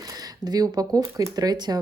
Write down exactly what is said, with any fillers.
Дві упаковки, третя